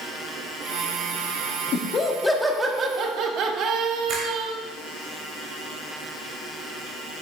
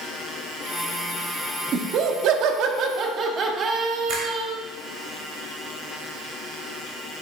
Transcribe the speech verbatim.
(no speech)